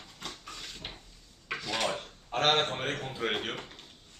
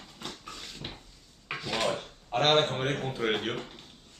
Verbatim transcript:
Vay. Ara ara kamerayı kontrol ediyor.